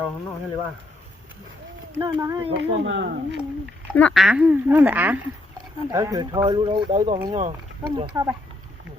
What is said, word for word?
nó hay là nó nó hay nó á nó đã đấy thì thôi luôn đâu đấy còn không nhờ không thôi bài